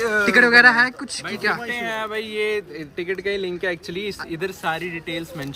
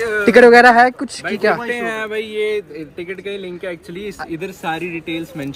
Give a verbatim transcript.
Ticket वगैरह है कुछ की क्या है भाई? ये टिकट का ही लिंक है एक्चुअली, इधर सारी डिटेल्स मेंशन